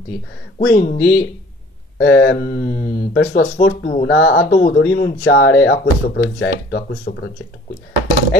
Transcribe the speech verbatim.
quindi ehm, per sua sfortuna ha dovuto rinunciare a questo progetto, a questo progetto qui.